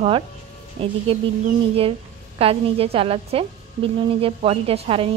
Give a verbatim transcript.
ঘর। এদিকে বিল্লু নিজের কাজ নিজে চালাচ্ছে। বিল্লু নিজের পটিটা সারেনি।